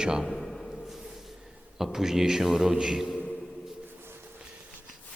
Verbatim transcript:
a później się rodzi.